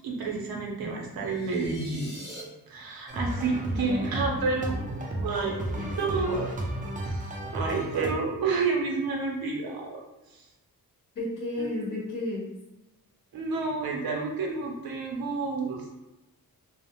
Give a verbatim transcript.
y precisamente va a estar en Medellín. Así que, ah, pero, ay, no, ay, pero, ay, a mí se me han olvidado. ¿De qué es? ¿De qué es? No, es algo que no te gusta.